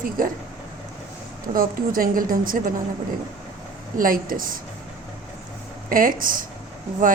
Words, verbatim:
figure थोड़ा obtuse angle ढंग से बनाना पड़ेगा, लाइक दिस, एक्स वाई